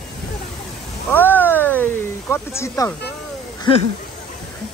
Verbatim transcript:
ओइ कति चित्त